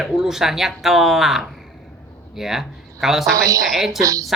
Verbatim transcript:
urusannya kelar. Ya, kalau sampai ke agent